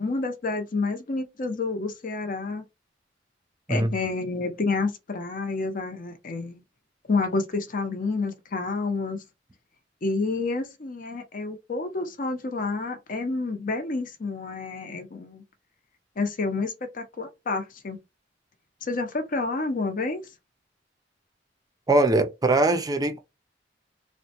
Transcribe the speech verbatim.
Uma das cidades mais bonitas do o Ceará, Uhum. eh eh, tem as praias, a eh, com águas cristalinas, calmas. E, assim, é é o pôr do sol de lá é belíssimo, é é um é assim, é um espetáculo à parte. Você já foi pra lá alguma vez? Olha, pra Jerico